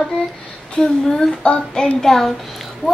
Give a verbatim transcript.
To move up and down.